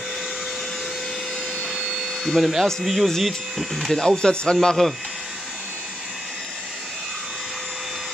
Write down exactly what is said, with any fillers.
wie man im ersten Video sieht, den Aufsatz dran mache.